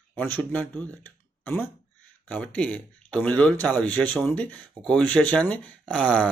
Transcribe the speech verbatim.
One should not do that అమ్మా. కాబట్టి తొమ్మిది రోజులు చాలా విశేషం ఉంది. ఒక్కో విశేషాన్ని